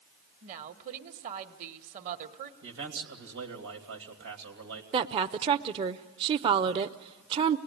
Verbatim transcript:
Now, putting aside the some other person... The events of his later life I shall pass over life... That path attracted her. She followed it, charmed